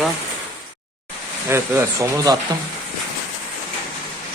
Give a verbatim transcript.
Evet evet, somunu da attım.